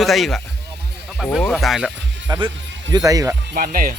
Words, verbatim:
ยุ่ใจอีกละโอ้ตายแล้วปลาบึกยุ่ใจอีกละวันได้